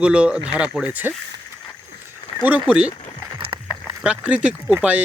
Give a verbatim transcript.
গুলো ধরা পড়েছে পুরোপুরি প্রাকৃতিক উপায়ে